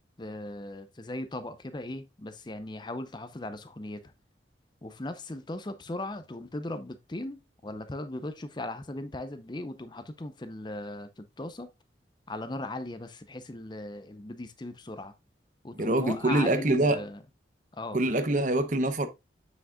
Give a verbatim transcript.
في في زي طبق كده ايه، بس يعني حاول تحافظ على سخونيتها. وفي نفس الطاسة بسرعة تقوم تضرب بيضتين ولا ثلاث بيضات، شوفي على حسب انت عايز قد ايه، وتقوم حاططهم في ال- في الطاسة على نار عالية، بس بحيث ال- البيض يستوي بسرعة. يا وتقوم راجل، موقع كل الاكل عليه ده ال- كل اه. الاكل ده هيوكل نفر؟